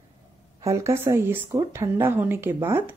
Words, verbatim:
हल्का सा इसको ठंडा होने के बाद